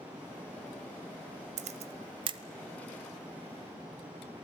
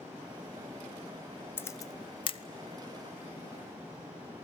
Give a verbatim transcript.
(no speech)